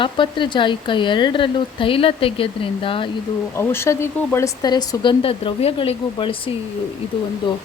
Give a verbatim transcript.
ಜಾಪತ್ರೆ ಜಾಯಿಕ ಎರಡರಲ್ಲೂ ತೈಲ ತೆಗೆಯೋದ್ರಿಂದ ಇದು ಔಷಧಿಗೂ ಬಳಸ್ತಾರೆ, ಸುಗಂಧ ದ್ರವ್ಯಗಳಿಗೂ ಬಳಸಿ ಇದು ಒಂದು